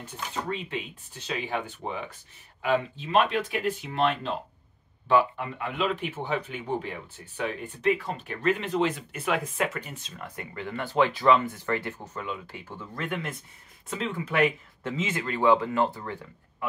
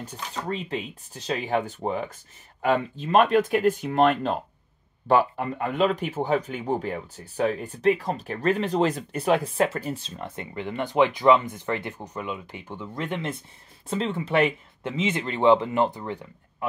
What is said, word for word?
into three beats to show you how this works. Um, you might be able to get this, you might not. But um, a lot of people hopefully will be able to. So it's a bit complicated. Rhythm is always, a, it's like a separate instrument, I think, rhythm. That's why drums is very difficult for a lot of people. The rhythm is, some people can play the music really well, but not the rhythm.